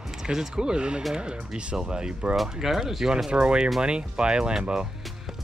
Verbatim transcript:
Because it's cooler than the Gallardo. Resale value, bro. Gallardo's you want to throw away your money? Buy a Lambo.